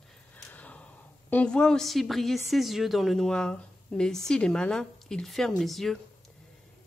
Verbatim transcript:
On voit aussi briller ses yeux dans le noir, mais s'il est malin, il ferme les yeux.